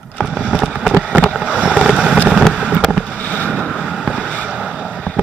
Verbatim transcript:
(no speech)